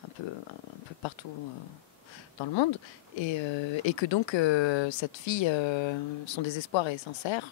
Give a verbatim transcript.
un peu, un peu partout euh, dans le monde, et, euh, et que donc euh, cette fille, euh, son désespoir est sincère,